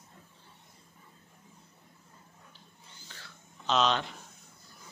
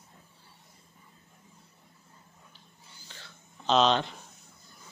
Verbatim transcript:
R